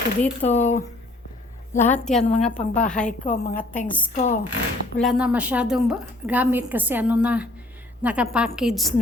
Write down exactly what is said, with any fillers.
So, dito, lahat yan mga pangbahay ko, mga things ko. Wala na masyadong gamit kasi ano na, nakapackage na.